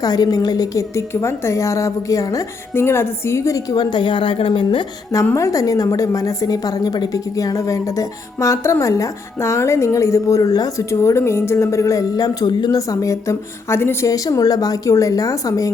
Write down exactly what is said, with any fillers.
കാര്യം നിങ്ങളിലേക്ക് എത്തിക്കുവാൻ തയ്യാറാവുകയാണ്. നിങ്ങളത് സ്വീകരിക്കുവാൻ തയ്യാറാകണമെന്ന് നമ്മൾ തന്നെ നമ്മുടെ മനസ്സിനെ പറഞ്ഞു പഠിപ്പിക്കുകയാണ് വേണ്ടത്. മാത്രമല്ല, നാളെ നിങ്ങൾ ഇതുപോലുള്ള സ്വിച്ച് ബോർഡും ഏഞ്ചൽ നമ്പറുകളെല്ലാം ചൊല്ലുന്ന സമയത്തും അതിനുശേഷമുള്ള ബാക്കിയുള്ള എല്ലാ സമയങ്ങളും